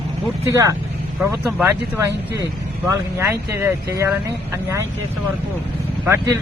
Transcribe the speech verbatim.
పూర్తిగా ప్రభుత్వం బాధ్యత వహించి వాళ్ళకి న్యాయం చేయాలని, ఆ న్యాయం చేసే వరకు పార్టీలు